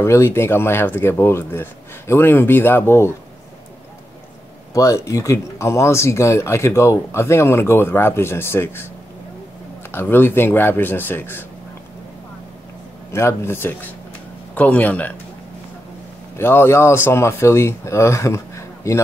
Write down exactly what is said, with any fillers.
I really think I might have to get bold with this. It wouldn't even be that bold. But you could, I'm honestly gonna, I could go, I think I'm gonna go with Raptors in six. I really think Raptors in six. Raptors in six. Quote me on that. Y'all, y'all saw my Philly. Uh,